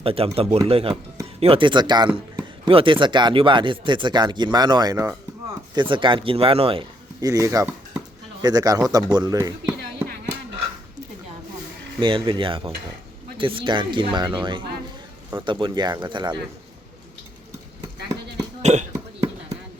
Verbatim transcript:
ประจำตำบลเลยครับมีว่าเทศกาลมีว่าเทศกาลอยู่บ้านเทศกาลกินม้าน้อยเนาะเทศกาลกินม้าน้อยอีหลีครับเทศกาลของตำบลเลยแม่นเป็นยาพร้อมครับเทศกาลกินม้าน้อยของตำบลยางกับตลาดลง